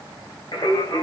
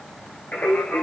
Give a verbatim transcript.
(no speech)